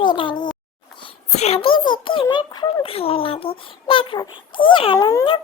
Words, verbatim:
দাঁড়িয়ে। ছাদে যেতে আমার খুব ভালো লাগে। দেখো কি আনন্দ